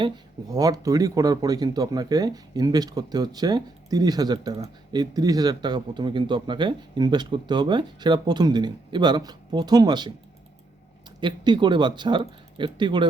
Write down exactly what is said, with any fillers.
ঘর তৈরি করার পরে কিন্তু আপনাকে ইনভেস্ট করতে হচ্ছে তিরিশ হাজার টাকা। এই তিরিশ হাজার টাকা প্রথমে কিন্তু আপনাকে ইনভেস্ট করতে হবে, সেটা প্রথম দিনে। এবার প্রথম মাসে একটি করে বাচ্চার একটি করে